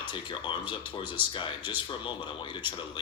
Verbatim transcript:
Take your arms up towards the sky. And just for a moment, I want you to try to